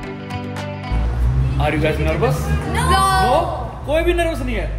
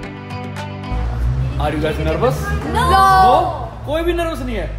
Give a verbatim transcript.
Are you guys nervous? No. No? कोई भी nervous नहीं है।